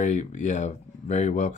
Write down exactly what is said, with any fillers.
Very, yeah, very well